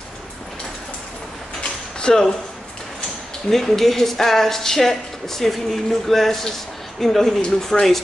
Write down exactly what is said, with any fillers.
So Nick can get his eyes checked and see if he need new glasses, even though he need new frames.